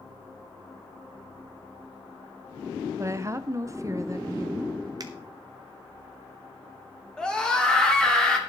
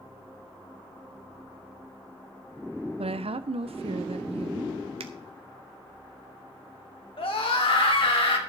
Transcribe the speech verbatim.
But I have no fear that you